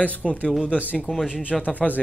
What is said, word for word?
esse conteúdo assim como a gente já está fazendo.